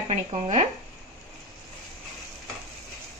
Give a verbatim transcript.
பண்ணிக்கோங்க.